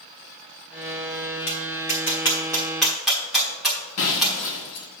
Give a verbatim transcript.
(no speech)